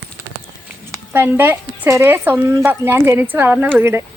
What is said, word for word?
അപ്പം എൻ്റെ ചെറിയ സ്വന്തം ഞാൻ ജനിച്ച് വളർന്ന വീട്